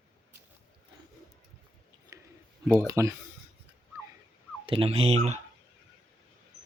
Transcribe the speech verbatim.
โบกมันแต่น้ำแห้งแล้ว